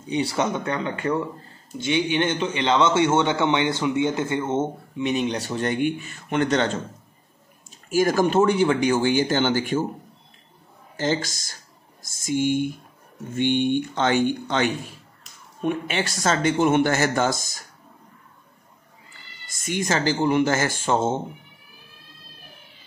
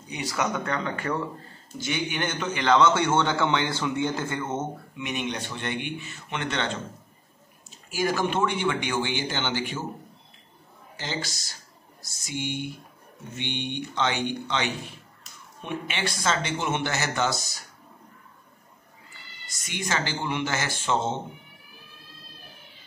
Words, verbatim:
इस गल का ध्यान रखियो, जे इन्हें तो इलावा कोई होर रकम माइनस होती है तो फिर वो मीनिंगलैस हो जाएगी। हुण इधर आ जाओ, ये रकम थोड़ी जी वड्डी हो गई है, ध्यान देखियो एक्स सी वी आई आई। हुण एक्स साडे कोल हुंदा है दस, सी साडे कोल हुंदा है सौ,